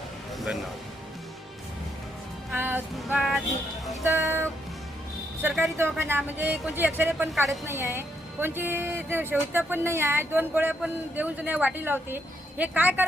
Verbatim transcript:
धन्यवाद. इथं सरकारी दवाखाना म्हणजे कोणची एक्सरे पण काढत नाही आहे, कोणची सुविधा पण नाही आहे, दोन गोळ्या पण देऊन वाटी लावते. हे काय